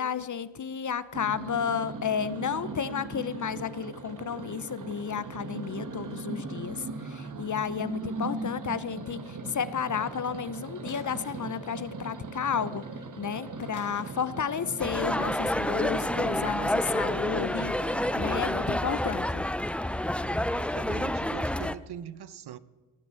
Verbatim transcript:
a gente acaba é, não tendo aquele, mais aquele compromisso de ir à academia todos os dias. E aí é muito importante a gente separar pelo menos um dia da semana para a gente praticar algo, né? Para fortalecer a nossa saúde, a nossa saúde. É muito importante. Muita indicação.